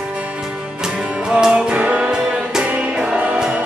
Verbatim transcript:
You are worthy.